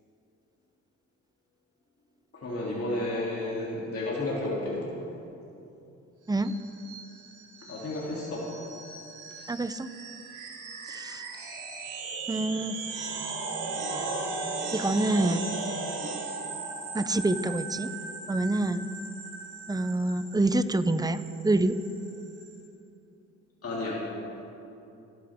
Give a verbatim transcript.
그러면 이번엔 내가 생각해 볼게. 응? 나 생각했어. 알겠어. 음, 이거는, 나 집에 있다고 했지? 그러면은, 어, 의류 쪽인가요? 의류? 아니야.